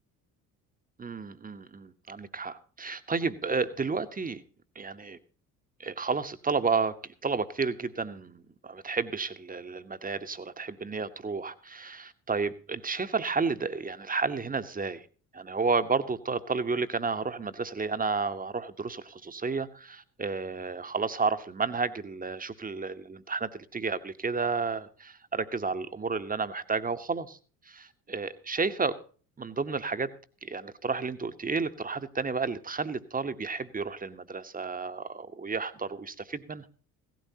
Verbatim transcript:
إمم، إمم، إمم، عندِك حق. طيب آآ دلوقتي يعني آآ خلاص الطلبة ك الطلبة كتير جدًا ما بتحبّش ال ال المدارس ولا تحب إن هي تروح. طيب أنتِ شايفة الحل ده يعني الحل هنا إزاي؟ يعني هو برضه الط الطالب يقول لِك أنا هاروح المدرسة ليه؟ أنا هاروح الدروس الخصوصية آآ خلاص هاعرف المنهج ال أشوف ال الامتحانات اللي بتيجي قبل كده، أركّز على الأمور اللي أنا محتاجها وخلاص. آآ شايفة من ضمن الحاجات يعني الاقتراح اللي أنتِ قُلتيه، إيه الاقتراحات التانية بقى اللي تخلّي الطالب يحب يروح للمدرسة ويحضر ويستفيد منها؟